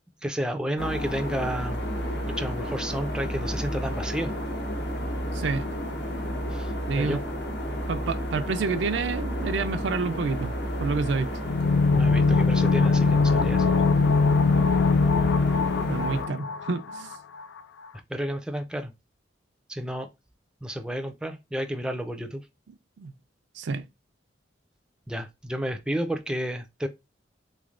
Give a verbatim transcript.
que sea bueno y que tenga mucho mejor soundtrack, que no se sienta tan vacío. Sí. sí yo. Pa, pa, para el precio que tiene, deberían mejorarlo un poquito, por lo que se ha visto. No he visto qué precio tiene, así que no sabría eso. No, muy caro. Espero que no esté tan caro. Si no, no se puede comprar. Ya hay que mirarlo por YouTube. Sí. Ya, yo me despido porque te